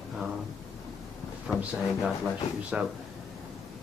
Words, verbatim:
um, from saying God bless you. So